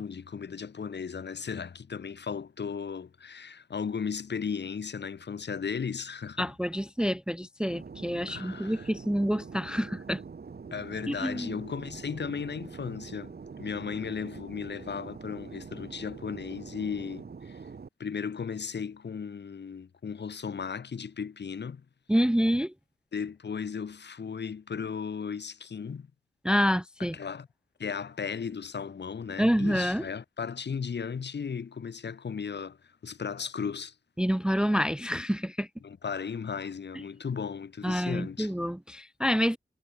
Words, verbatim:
de comida japonesa, né? Será que também faltou alguma experiência na infância deles? Ah, pode ser, pode ser, porque eu acho muito difícil não gostar. É verdade. Eu comecei também na infância. Minha mãe me levou, me levava para um restaurante japonês e primeiro comecei com com rossomaki de pepino, Uhum. depois eu fui pro skin, Ah, sei. aquela que é a pele do salmão, né? Ixi, Aham. aí a partir em diante comecei a comer ó, os pratos crus. E não parou mais. Não parei mais, meu. Muito bom, muito Ai, muito viciante. bom. Ai, mas